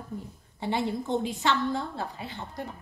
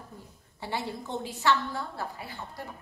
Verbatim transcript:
thành ra những cô đi xăm đó là phải học cái mặt